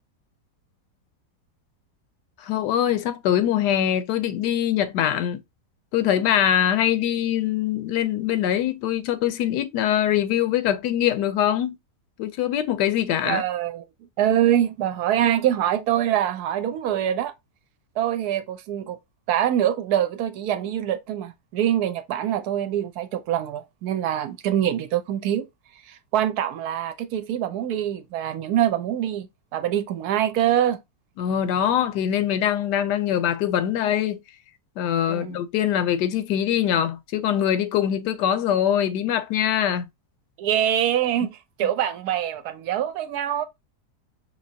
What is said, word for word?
Hậu ơi, sắp tới mùa hè tôi định đi Nhật Bản. Tôi thấy bà hay đi lên bên đấy, tôi cho tôi xin ít ờ, review với cả kinh nghiệm được không? Tôi chưa biết một cái gì cả. Trời ơi, bà hỏi ai chứ hỏi tôi là hỏi đúng người rồi đó. Tôi thì cuộc, cuộc cả nửa cuộc đời của tôi chỉ dành đi du lịch thôi mà. Riêng về Nhật Bản là tôi đi cũng phải chục lần rồi. Nên là kinh nghiệm thì tôi không thiếu. Quan trọng là cái chi phí bà muốn đi và những nơi bà muốn đi. Bà bà đi cùng ai cơ? Ờ đó thì nên mới đang đang đang nhờ bà tư vấn đây. Ờ, Ừ. đầu tiên là về cái chi phí đi nhở, chứ còn người đi cùng thì tôi có rồi, bí mật nha. Ghê, chỗ bạn bè mà còn giấu với nhau.